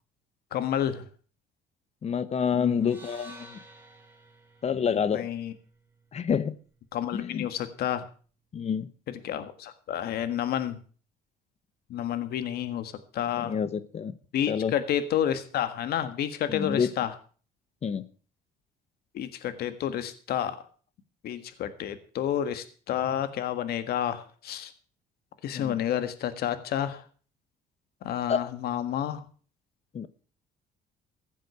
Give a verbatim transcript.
कमल। मकान, दुकान, सब लगा दो। नहीं, कमल भी नहीं हो सकता। हम्म। फिर क्या हो सकता है? नमन। नमन भी नहीं हो सकता। नहीं हो सकता। बीच चलो। कटे तो रिश्ता है ना, बीच कटे तो हम्म, बीच। रिश्ता। हम्म। बीच कटे तो रिश्ता। बीच कटे तो रिश्ता। क्या बनेगा? किसमें हम्म। बनेगा रिश्ता? चाचा, आ, मामा,